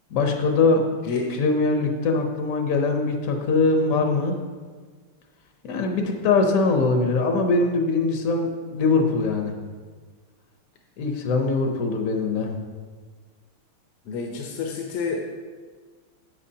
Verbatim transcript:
Başka da e, Premier Lig'den aklıma gelen bir takım var mı? Yani bir tık da Arsenal olabilir ama benim de birinci sıram Liverpool yani. İlk sıram Liverpool'dur benim de. Leicester City